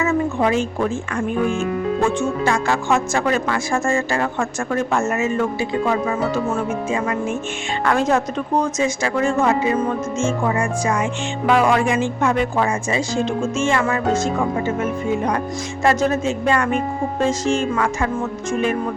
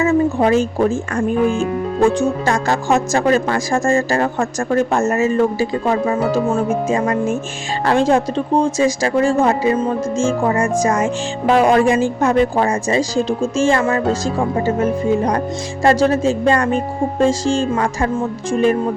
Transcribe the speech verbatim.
আমি ঘরেই করি। আমি ওই প্রচুর টাকা খরচা করে পাঁচ সাত হাজার টাকা খরচা করে পার্লারের লোক ডেকে করবার মতো মনোবৃত্তি আমার নেই। আমি যতটুকু চেষ্টা করি ঘরের মধ্যে দিয়ে করা যায় বা অর্গানিকভাবে করা যায় সেটুকুতেই আমার বেশি কমফোর্টেবল ফিল হয়। তার জন্য দেখবে আমি খুব বেশি মাথার মধ্যে চুলের মধ্যে